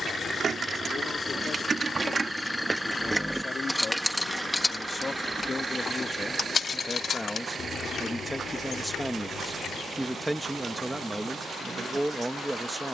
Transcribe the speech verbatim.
Soft gurgle of water at their prows will detect you by the Spaniards, whose attention until that moment had been all on the other side.